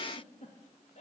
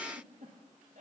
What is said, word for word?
(no speech)